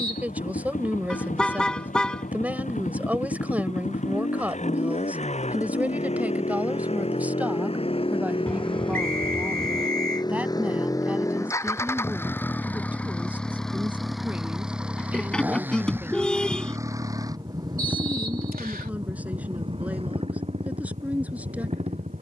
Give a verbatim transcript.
individual so numerous himself, the man who is always clamoring for more cotton mills and is ready to take a dollar's worth of stock, provided he can borrow a dollar. That man added his deadly work to the tourists' innocent praise and defense. It seemed, from the conversation of Blaylocks, that the Springs was decadent.